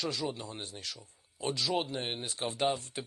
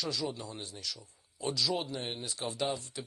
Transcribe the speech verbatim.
Що жодного не знайшов. От жодної не сказав, да,